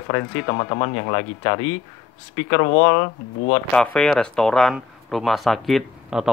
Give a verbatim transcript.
referensi teman-teman yang lagi cari speaker wall buat cafe, restoran, rumah sakit, atau